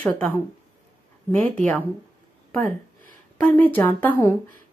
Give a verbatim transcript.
होता हूँ, मैं दिया हूँ, पर पर मैं जानता हूँ